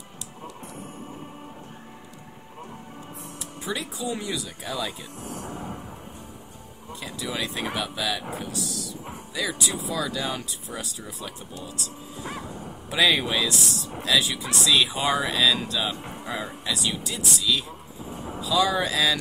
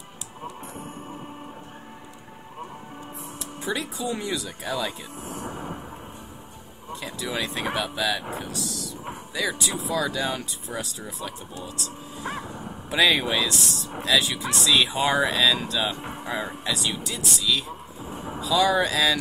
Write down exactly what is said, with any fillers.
Pretty cool music. I like it. Can't do anything about that, because they're too far down for us to reflect the bullets. But anyways, as you can see, Har and, uh, or as you did see, Har and